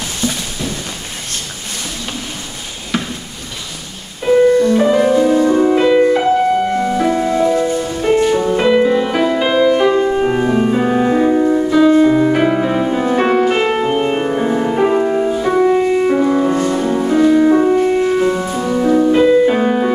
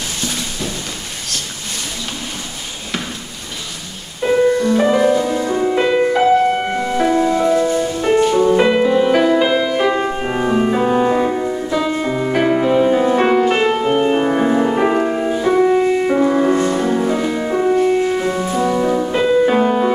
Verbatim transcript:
(no speech)